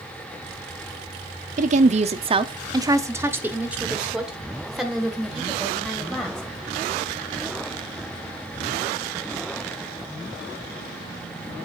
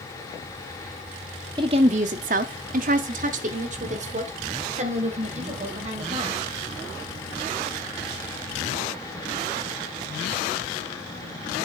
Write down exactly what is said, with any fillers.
It again views itself and tries to touch the image with its foot, suddenly looking at Ithilien behind the glass.